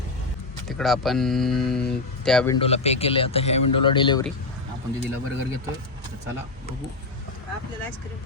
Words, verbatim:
तिकडं आपण त्या विंडोला पे केले, आता ह्या विंडोला डिलिव्हरी. आपण दिदीला बर्गर घेतोय, तर चला बघू. आपल्याला आईस्क्रीम